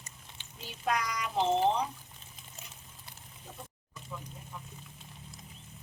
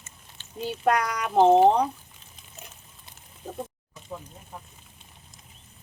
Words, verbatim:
มีปลาหมอแล้วก็